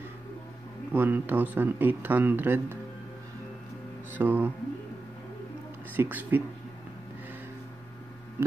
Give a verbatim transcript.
one thousand eight hundred, so six feet.